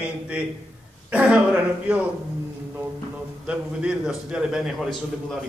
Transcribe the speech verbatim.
Ora io non, non devo vedere, devo studiare bene quali sono le modalità.